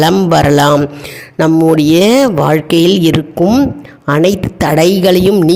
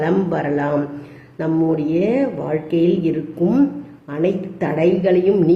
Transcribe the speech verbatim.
வளம் வரலாம். நம்முடைய வாழ்க்கையில் இருக்கும் அனைத்து தடைகளையும்